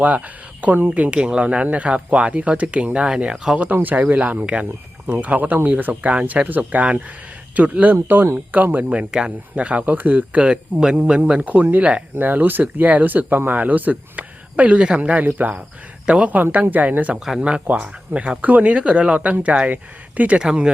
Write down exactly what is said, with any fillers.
ว่าคนเก่งๆเหล่านั้นนะครับกว่าที่เขาจะเก่งได้เนี่ยเขาก็ต้องใช้เวลาเหมือนกันเขาก็ต้องมีประสบการณ์ใช้ประสบการณ์จุดเริ่มต้นก็เหมือนเหมือนกันนะครับก็คือเกิดเหมือนเหมือนเหมือนคุณนี่แหละนะรู้สึกแย่รู้สึกประมาทรู้สึกไม่รู้จะทำได้หรือเปล่าแต่ว่าความตั้งใจนั้นสำคัญมากกว่านะครับคือวันนี้ถ้าเกิดว่าเราตั้งใจที่จะทำเงิน